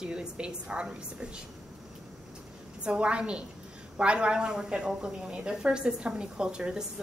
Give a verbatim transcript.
do is based on research. So why me? Why do I want to work at Ogilvy and Me? The first is company culture. This is